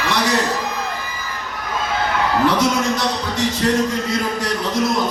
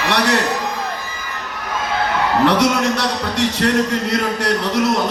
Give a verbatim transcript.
అలాగే నదులు నిందాక ప్రతి చేనుకి నీరు అంటే నదులు